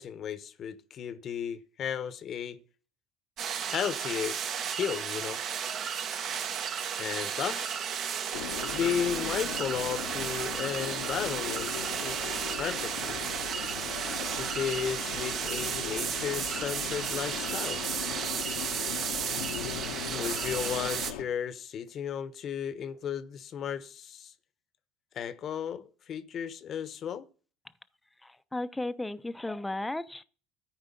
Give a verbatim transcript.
ways would give the house a healthier feel, you know. And plus, being mindful of the environment is practical because with a nature-centered lifestyle, would you want your sitting home to include smart s- eco features as well? Okay, thank you so much.